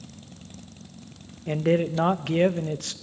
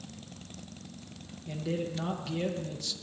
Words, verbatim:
and did it not give in its